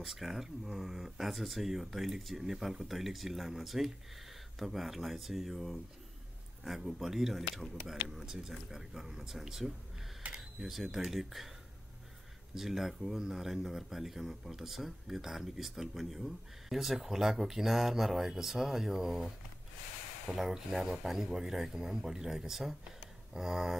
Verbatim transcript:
नमस्कार, म आज चाहिँ यो दैलेख नेपालको दैलेख जिल्लामा चाहिँ तपाईहरुलाई चाहिँ यो आगो बलिरहने ठाउँको बारेमा चाहिँ जानकारी गराउन चाहन्छु। यो चाहिँ दैलेख जिल्लाको नारायण नगरपालिकामा पर्दछ। यो धार्मिक स्थल पनि हो। यो चाहिँ खोलाको किनारमा रहेको छ। यो खोलाको किनारमा पानी बगिरहेकोमा पनि बलिरहेको छ।